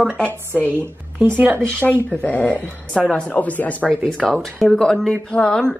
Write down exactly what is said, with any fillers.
from Etsy. Can you see like the shape of it? So nice, and obviously I sprayed these gold. Here we've got a new plant.